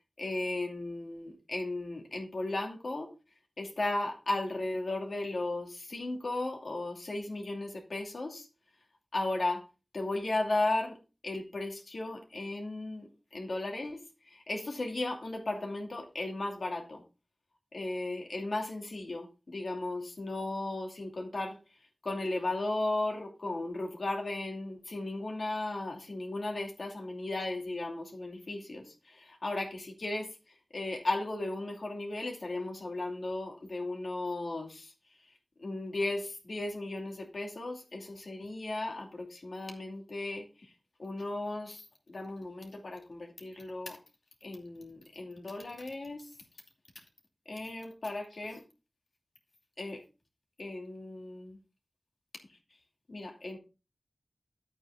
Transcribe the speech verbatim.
en, en, en Polanco está alrededor de los cinco o seis millones de pesos. Ahora, te voy a dar el precio en, en dólares. Esto sería un departamento el más barato, eh, el más sencillo, digamos, no sin contar con elevador, con roof garden, sin ninguna, sin ninguna de estas amenidades, digamos, o beneficios. Ahora que si quieres eh, algo de un mejor nivel, estaríamos hablando de unos diez, diez millones de pesos. Eso sería aproximadamente unos, dame un momento para convertirlo en, en dólares, eh, para que eh, en... Mira, en